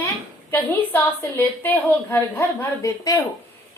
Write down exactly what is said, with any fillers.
कहीं सांस लेते हो घर घर भर देते हो।